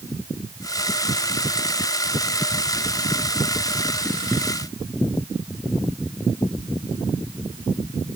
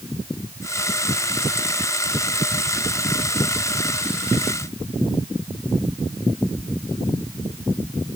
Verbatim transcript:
(no speech)